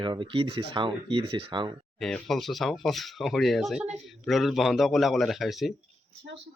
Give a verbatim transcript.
কি দিছে চাওঁ কি দিছে চাওঁ ফলচো চাওঁ ফলচো চাওঁ কৰি আছে ৰ'দত বহন্ত ক'লা ক'লা দেখা হৈছে